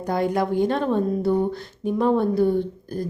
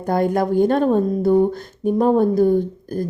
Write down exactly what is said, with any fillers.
ಇಲ್ಲ ಏನಾದ್ರು ಒಂದು ನಿಮ್ಮ ಒಂದು